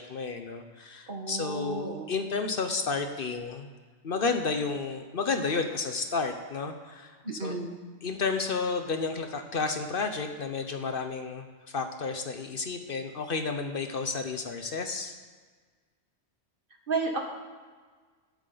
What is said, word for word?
mo, eh, 'no? So, Oh. in terms of starting, maganda yung maganda yun as a start 'no. So, Mm. in terms of ganyang klaka klaseng project na medyo maraming factors na iisipin, okey naman ba ikaw sa resources? Well, ako